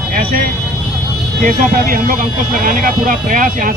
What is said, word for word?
ऐसे केसों पर भी हम लोग अंकुश लगाने का पूरा प्रयास यहाँ